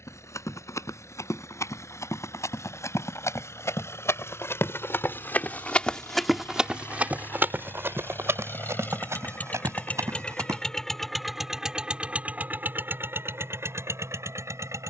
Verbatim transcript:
(no speech)